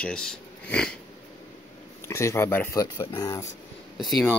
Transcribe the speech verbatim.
So he's probably about a foot, foot and a half. The female